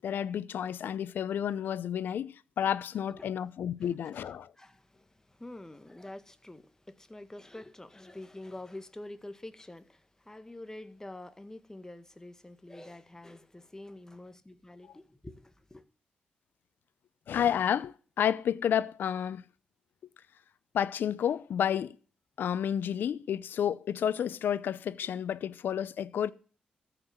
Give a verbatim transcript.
there had be choice, and if everyone was Vinay, perhaps not enough would be done. Hmm, that's true. It's like a spectrum. Speaking of historical fiction, have you read uh, anything else recently that has the same immersive quality? I have. I picked up um, Pachinko by uh, Minjili. It's so it's also historical fiction, but it follows a court